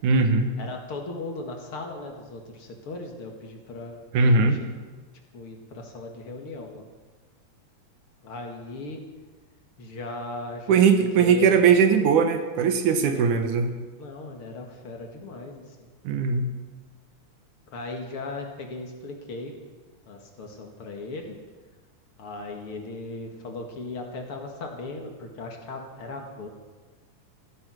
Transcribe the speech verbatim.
Uhum. Era todo mundo na sala, né, dos outros setores, daí eu pedi pra, pra gente, Uhum. tipo, ir pra sala de reunião lá. Aí já, O já Henrique, o Henrique era bem expliquei. gente boa, né? Parecia ser, pelo menos, né? Não, ele era fera demais, assim. Uhum. Aí já peguei e expliquei a situação pra ele. Aí ele falou que até tava sabendo, porque eu acho que a- era a van.